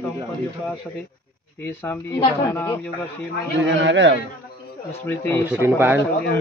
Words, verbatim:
पर्युपासते तेषां विद्यानां योगक्षेमं स्मृति